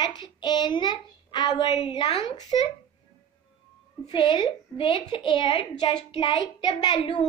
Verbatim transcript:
in our lungs fill with air just like the balloon.